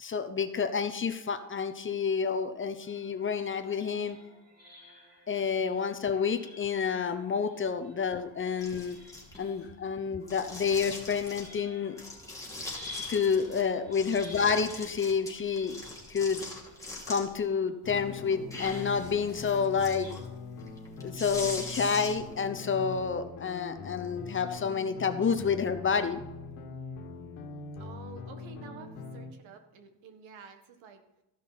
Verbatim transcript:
So because and she fa- and she oh, and she reunited with him uh, once a week in a motel that and and and that they are experimenting to uh, with her body to see if she could come to terms with and not being so like so shy and so uh, and have so many taboos with her body. Oh, okay. Now I've searched it up, and and yeah, it says like